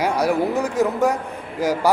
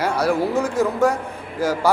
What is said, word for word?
அதில் உங்களுக்கு ரொம்ப